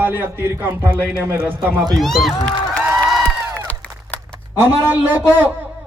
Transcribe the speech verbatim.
તીર કામઠા લઈને અમે રસ્તામાં બી ઉતરીશું. અમારા લોકો